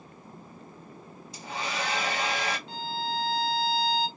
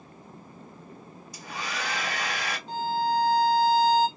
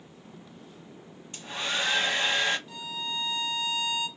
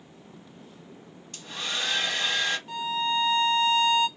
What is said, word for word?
(no speech)